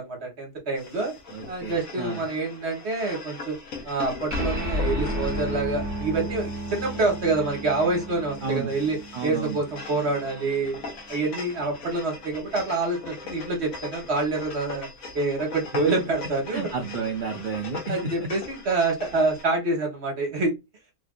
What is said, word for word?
అనమాట టెన్త్ టైంలో. జస్ట్ మనం ఏంటంటే కొంచెం పట్టుకొని వెళ్ళి సోల్జర్ లాగా ఇవన్నీ చిన్నప్పుడే వస్తాయి కదా మనకి, ఆ వయసులోనే వస్తాయి కదా, వెళ్ళి దేశం కోసం పోరాడాలి అవన్నీ అప్పట్లోనే వస్తాయి కాబట్టి అట్లా ఆలోచన వచ్చింది. ఇంట్లో చెప్తాను కాళ్ళు ఎరగొట్టి డోలే పెడతాను అర్థమైంది అర్థమైంది అని చెప్పేసి స్టార్ట్ చేశాను అనమాట.